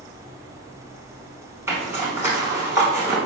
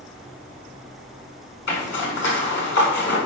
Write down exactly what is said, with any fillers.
(no speech)